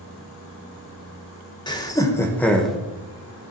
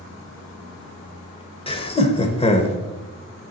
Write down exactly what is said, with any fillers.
(no speech)